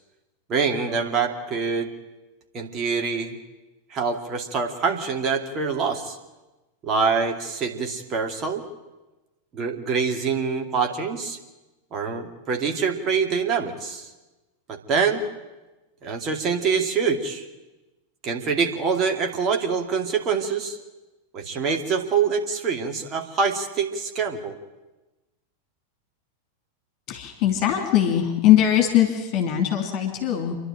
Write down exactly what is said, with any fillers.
Bring them back could, in theory, help restore function that were lost, like seed dispersal, gr- grazing patterns, or predator prey dynamics. But then, the uncertainty is huge. Can predict all the ecological consequences, which makes the whole experience a high stakes gamble. Exactly. And there is the financial side too.